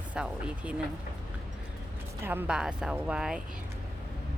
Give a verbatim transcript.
เสาอีกทีหนึ่งทำบ่าเสาไว้